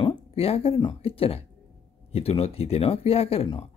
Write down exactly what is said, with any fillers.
ක්‍රියා කරනවා. එච්චරයි. හිතුනොත් හිතෙනවා ක්‍රියා කරනවා.